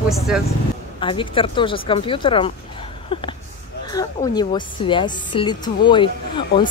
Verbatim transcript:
Пустят. А Виктор тоже с компьютером. У него связь с Литвой. Он